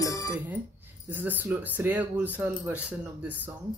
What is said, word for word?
लगते हैं. This is the Shreya Ghoshal version of this song.